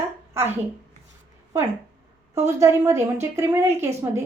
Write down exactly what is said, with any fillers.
आहे. पण फौजदारीमध्ये म्हणजे क्रिमिनल केसमध्ये